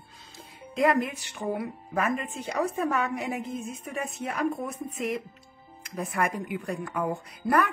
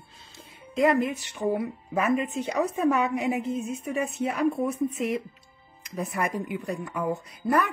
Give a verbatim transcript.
Der Milzstrom wandelt sich aus der Magenenergie, siehst du das hier am großen Zeh, weshalb im Übrigen auch